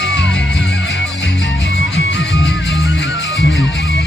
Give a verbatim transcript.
(no speech)